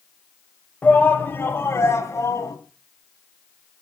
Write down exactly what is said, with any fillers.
Rock your heart out, phone.